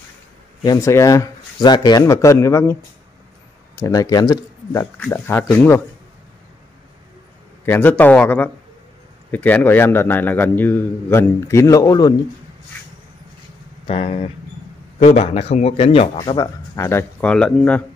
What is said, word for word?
Em sẽ ra kén và cân các bác nhé. Hiện nay kén rất đã, đã khá cứng rồi. Kén rất to các bác. Cái kén của em đợt này là gần như gần kín lỗ luôn nhé. Và cơ bản là không có kén nhỏ các bạn. À đây có lẫn